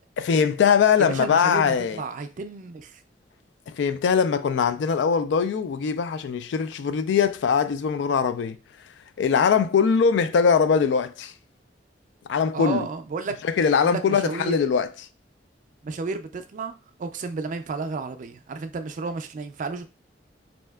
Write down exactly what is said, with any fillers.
فهمتها بقى يا لما باشا المشاريع دي بقى. بتطلع هيتم. فهمتها لما كنا عندنا الاول دايو وجي بقى عشان يشتري الشيفروليه ديت، فقعد اسبوع من غير عربيه. العالم كله محتاج عربيه دلوقتي. العالم كله. اه اه بقول لك مشاكل بقول العالم لك كله هتتحل مشاوير، دلوقتي. مشاوير بتطلع اقسم بالله ما ينفع لها غير عربيه. عارف انت المشوار هو مش ما ينفعلوش